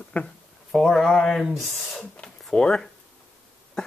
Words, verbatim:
Four arms. Four?